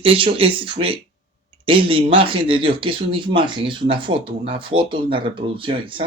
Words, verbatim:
hecho es, fue, es la imagen de Dios. ¿Qué es una imagen? Es una foto, una foto, una reproducción exacta.